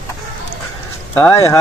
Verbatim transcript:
हाय हाय